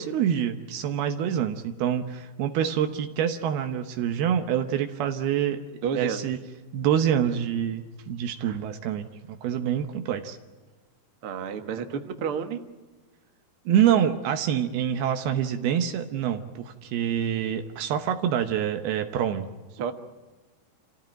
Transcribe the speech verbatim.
cirurgia, que são mais dois anos. Então, uma pessoa que quer se tornar neurocirurgião, ela teria que fazer esse doze anos de, de estudo, basicamente. Uma coisa bem complexa. Ah, mas é tudo no ProUni? Não, assim, em relação à residência, não, porque só a faculdade é, é ProUni. Só?